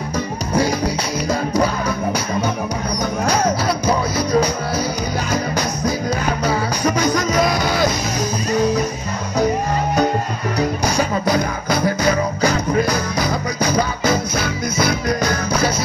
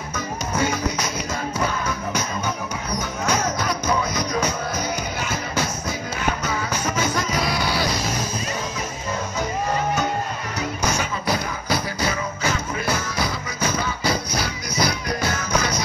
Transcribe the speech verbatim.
Siamo bella, però capri, a me ti fa con Sandy Sandy.